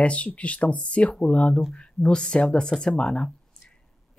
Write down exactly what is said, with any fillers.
que estão circulando no céu dessa semana.